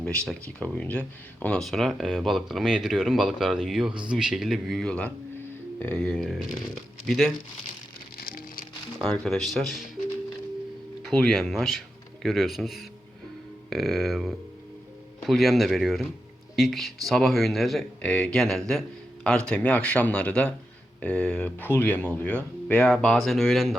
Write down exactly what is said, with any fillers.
beş dakika boyunca. Ondan sonra e, balıklarıma yediriyorum. Balıklar da yiyor. Hızlı bir şekilde büyüyorlar. E, bir de arkadaşlar pul yem var. Görüyorsunuz. E, pul yem de veriyorum. İlk sabah öğünleri e, genelde artemia, akşamları da e, pul yem oluyor. Veya bazen öğlen de